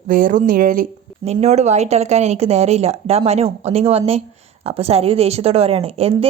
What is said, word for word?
വെറും നിഴലി. നിന്നോട് വായിട്ടളക്കാൻ എനിക്ക് നേരെയില്ല. ഡാ മനു ഒന്നിങ്ങ് വന്നേ. അപ്പോൾ സരയു ദേഷ്യത്തോട് പറയാണ്, എന്തിനാ